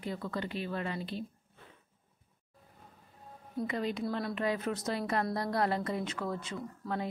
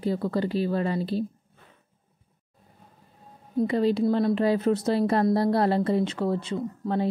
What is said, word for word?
ఒక్కొక్కరికి ఇవ్వడానికి. ఇంకా వీటిని మనం డ్రై ఫ్రూట్స్తో ఇంకా అందంగా అలంకరించుకోవచ్చు. మన